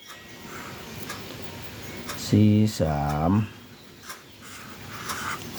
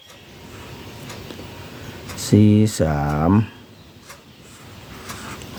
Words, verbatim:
สี่สาม